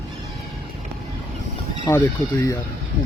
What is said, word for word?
ਆ ਦੇਖੋ ਤੁਸੀਂ ਯਾਰ